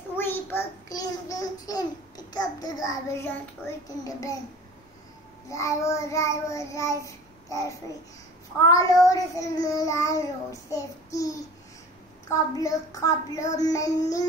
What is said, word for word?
Sweep up, clean, clean, clean. Pick up the garbage and throw it in the bin. Driver, driver, drive carefully. Follow the signal and road safety. Cobbler, cobbler, mending.